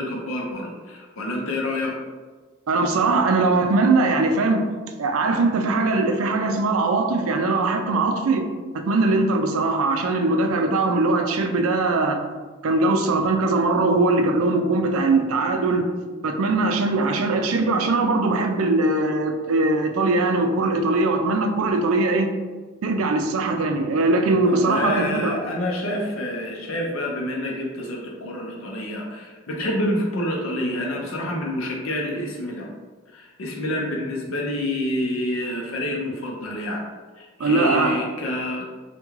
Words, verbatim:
كبار برضه، ولا انت ايه رايك؟ انا بصراحه انا لو هتمنى يعني فاهم، عارف انت في حاجه في حاجه اسمها العواطف، يعني انا لو حكم عاطفي اتمنى الانتر بصراحه، عشان المدافع بتاعهم اللي هو اتشيرب ده كان جاله السرطان كذا مره، وهو اللي جاب لهم الجون بتاع التعادل. فاتمنى عشان عشان اتشيربي، عشان انا برضو بحب ال- آه، ايطاليا يعني والكره الايطاليه، واتمنى الكره الايطاليه ايه ترجع للساحه تاني. آه، لكن بصراحه كفرقه. لا انا شايف شايف بقى، بما انك جبت سيره الكره الايطاليه، بتحب مين في الكره الايطاليه؟ انا بصراحه من مشجعي الاي سي ميلان. اي سي ميلان بالنسبه لي فريقي المفضل يعني. لا إيه ك